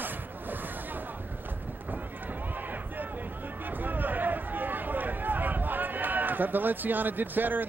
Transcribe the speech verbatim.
I thought Valenciano did better.